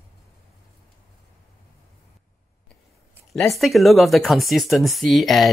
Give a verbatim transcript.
Let's take a look of the consistency and